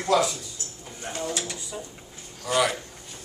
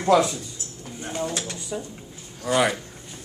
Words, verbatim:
Questions? No, sir. All right.